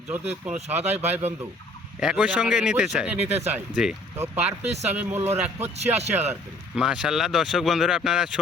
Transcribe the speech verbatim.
যদি কোনো সহায় ভাই বন্ধু একই সঙ্গে নিতে চাই নিতে চাই জি তো পার পিস আমি মূল্য রাখবো ছিয়াশি হাজার করে। মাশাআল্লাহ দর্শক বন্ধুরা আপনারা